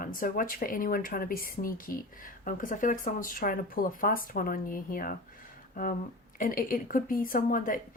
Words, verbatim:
So watch for anyone trying to be sneaky, because um, I feel like someone's trying to pull a fast one on you here. Um, and it, it could be someone that